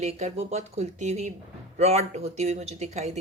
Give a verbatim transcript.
लेकर वो बहुत खुलती हुई ब्रॉड होती हुई मुझे दिखाई